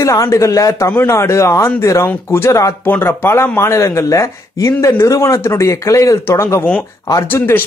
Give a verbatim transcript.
சில ஆண்டுகள்ல தமிழ்நாடு, ஆந்திரம், குஜராத் போன்ற பல மாநிலங்கள்ல இந்த நிறுவனத்தினுடைய கிளைகள் தொடங்கவும் அர்ஜுன் தேஷ்முக்